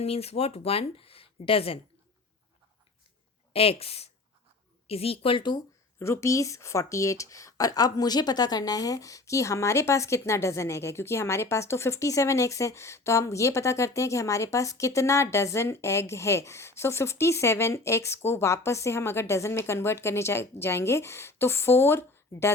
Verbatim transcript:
means what? One dozen. X is equal to rupees forty eight. और अब मुझे पता करना है कि हमारे पास कितना डज़न एग है, क्योंकि हमारे पास तो फिफ्टी सेवन एग्स हैं. तो हम ये पता करते हैं कि हमारे पास कितना डज़न एग है. सो फिफ्टी सेवन एग्स को वापस से हम अगर डज़न में कन्वर्ट करने जा, जाएंगे तो फोर